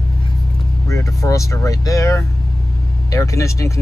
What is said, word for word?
Rear defroster right there. Air conditioning